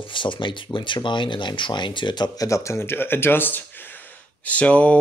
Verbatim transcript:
self-made wind turbine, and I'm trying to adapt, adapt and adjust. So